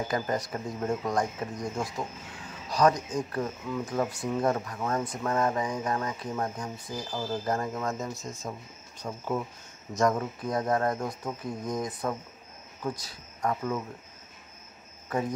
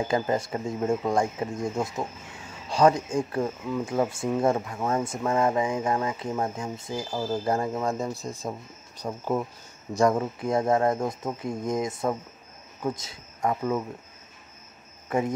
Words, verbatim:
Icon press कर दीजिए, video को लाइक कर दीजिए। दोस्तों हर एक मतलब सिंगर भगवान से मना रहे हैं गाना के माध्यम से, और गाना के माध्यम से सब सबको जागरूक किया जा रहा है दोस्तों कि ये सब कुछ आप लोग करिए।